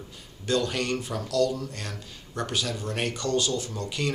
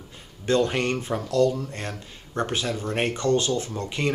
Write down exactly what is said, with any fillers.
Bill Hain from Alton and Representative Renee Kozel from Okina.